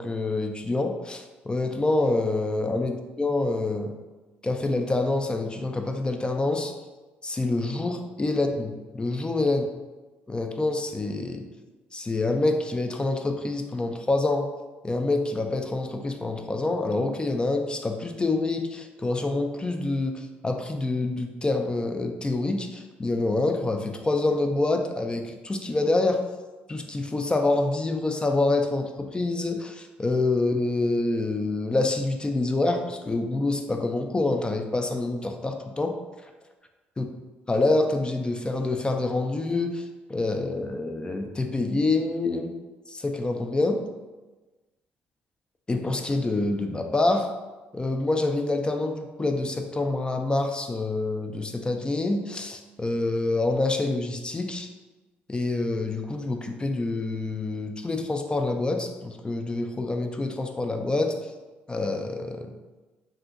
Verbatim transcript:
qu'étudiant. Honnêtement, euh, un étudiant euh, qui a fait de l'alternance, un étudiant qui n'a pas fait d'alternance, c'est le jour et la nuit. Le jour et la nuit. Honnêtement, c'est, c'est un mec qui va être en entreprise pendant trois ans et un mec qui va pas être en entreprise pendant trois ans. Alors, ok, il y en a un qui sera plus théorique, qui aura sûrement plus de, appris de, de termes euh, théoriques, mais il y en aura un qui aura fait trois ans de boîte avec tout ce qui va derrière. Tout ce qu'il faut savoir vivre, savoir être en entreprise, euh, l'assiduité des horaires, parce que au boulot, c'est pas comme en cours, hein, t'arrives pas à cinq minutes en retard tout le temps. T'es à l'heure, t'es obligé de faire, de faire des rendus, euh, t'es payé, c'est ça qui est vraiment bien. Et pour ce qui est de, de ma part, euh, moi j'avais une alternance du coup là de septembre à mars euh, de cette année euh, en achat et logistique. Et euh, du coup, je m'occupais de tous les transports de la boîte. Donc, euh, je devais programmer tous les transports de la boîte. Euh,